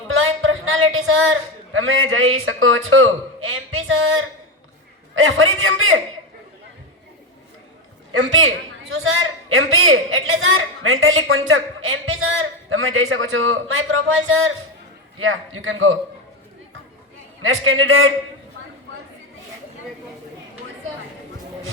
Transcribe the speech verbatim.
Flowing personality sir. તમે જઈ શકો છો. MP sir. એ ફરીથી એમપી. એમપી શું સર? એમપી એટલે સર મેન્ટલી પંચક. MP sir. તમે જઈ શકો છો. My profile sir. Yeah you can go. Next candidate.